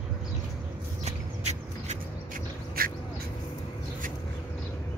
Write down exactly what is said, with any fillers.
(no speech)